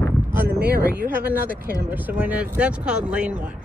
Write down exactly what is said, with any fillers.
on the mirror, you have another camera. So when it, that's called lane watch.